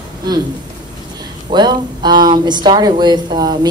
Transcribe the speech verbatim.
Mm. Well, um, it started with uh, me